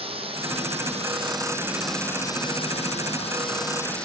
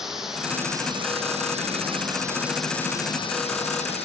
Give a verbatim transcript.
(no speech)